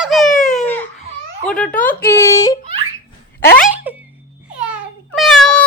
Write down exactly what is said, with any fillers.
কুটু টুকি এই